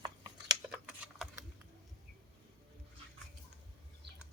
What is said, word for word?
(no speech)